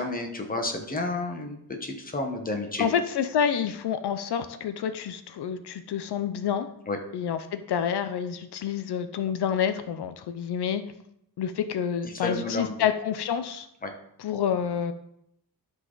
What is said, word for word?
Mais tu vois, ça devient une petite forme En d'amitié. fait, c'est ça, ils font en sorte que toi, tu se trou tu te sentes bien Ouais, et en fait, derrière, ils utilisent, ton «bien-être», on va entre guillemets, le fait que ils enfin, ils veulent utilisent leur ta confiance ouais. pour, heu